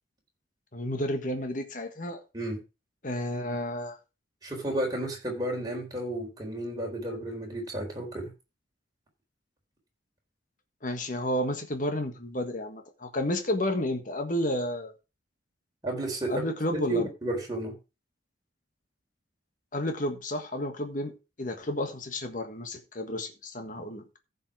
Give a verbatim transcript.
كان مدرب ريال مدريد ساعتها. امم آه شوف هو بقى كان ماسك البايرن امتى، وكان مين بقى بيدرب ريال مدريد ساعتها وكده. ماشي، هو مسك البايرن من بدري عامة. هو كان مسك البايرن امتى؟ قبل قبل الس... قبل قبل كلوب السيتي ولا وقبل برشلونة. قبل كلوب؟ صح، قبل ما كلوب يم... ايه ده، كلوب اصلا مسكش البايرن، مسك بروسيا. استنى هقول لك.